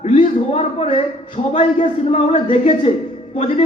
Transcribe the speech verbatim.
release হওয়ার পরে সবাই গিয়ে সিনেমা হলে দেখেছে, পজিটিভ